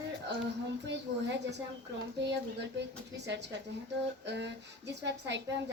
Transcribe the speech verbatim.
home page वो है जैसे हम क्रोम पे या गूगल पे कुछ भी सर्च करते हैं तो जिस वेबसाइट पे हम